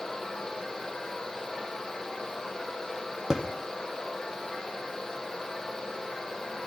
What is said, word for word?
(no speech)